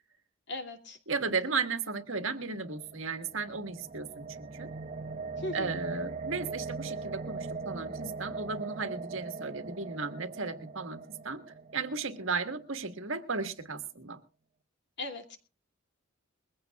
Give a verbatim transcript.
Evet. Ya da dedim annen sana köyden birini bulsun. Yani sen onu istiyorsun çünkü. Hı hı. Eee, neyse, işte, bu şekilde konuştuk falan fistan. O da bunu halledeceğini söyledi bilmem ne, terapi falan fistan. Yani bu şekilde ayrılıp bu şekilde barıştık aslında. Evet.